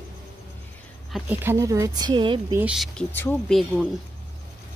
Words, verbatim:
আর এখানে রয়েছে বেশ কিছু বেগুন।